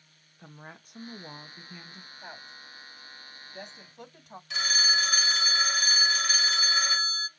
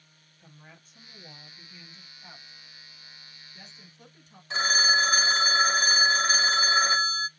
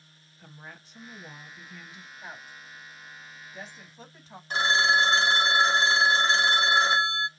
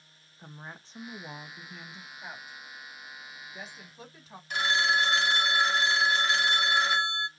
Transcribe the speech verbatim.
Some rats on the wall began to pout. Destin flipped a top.